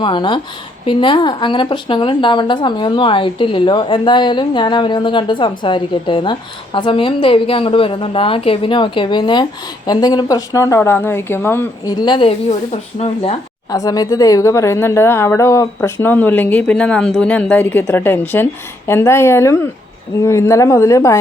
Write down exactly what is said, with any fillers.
ആണ്. പിന്നെ അങ്ങനെ പ്രശ്നങ്ങൾ ഉണ്ടാവേണ്ട സമയമൊന്നും ആയിട്ടില്ലല്ലോ. എന്തായാലും ഞാൻ അവനെ ഒന്ന് കണ്ട് സംസാരിക്കട്ടെ എന്ന്. ആ സമയം ദേവിക അങ്ങോട്ട് വരുന്നുണ്ട്. ആ കെവിനോ കെവിന് എന്തെങ്കിലും പ്രശ്നം ഉണ്ടോ അവിടെ എന്ന് ചോദിക്കുമ്പം ഇല്ല ദേവി, ഒരു പ്രശ്നവുമില്ല. ആ സമയത്ത് ദേവിക പറയുന്നുണ്ട് അവിടെ പ്രശ്നമൊന്നുമില്ലെങ്കിൽ പിന്നെ നന്ദുവിന് എന്തായിരിക്കും ഇത്ര ടെൻഷൻ. എന്തായാലും ഇന്നലെ മുതൽ